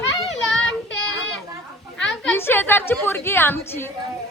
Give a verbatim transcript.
शेजारची पोरगी आमची